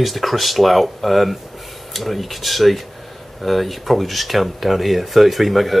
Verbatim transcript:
Here's the crystal out. Um, I don't know if you can see. Uh, you probably just can down here. thirty-three megahertz.